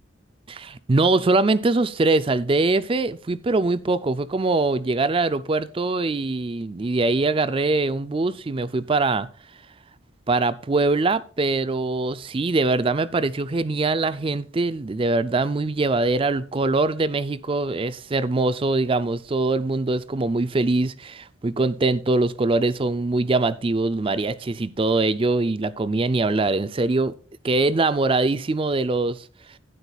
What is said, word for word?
No, solamente esos tres. Al D F fui, pero muy poco. Fue como llegar al aeropuerto y, y de ahí agarré un bus y me fui para, para Puebla. Pero sí, de verdad me pareció genial la gente, de verdad muy llevadera. El color de México es hermoso, digamos, todo el mundo es como muy feliz, muy contento. Los colores son muy llamativos, los mariachis y todo ello, y la comida ni hablar. En serio, quedé enamoradísimo de los